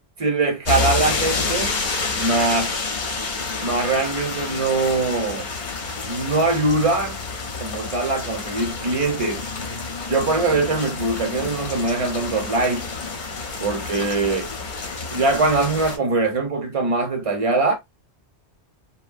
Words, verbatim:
se le escala a la gente, más, más realmente no, no ayuda como tal a conseguir clientes. Yo por eso de hecho en mis publicaciones no se me dejan tantos likes, porque ya cuando haces una configuración un poquito más detallada,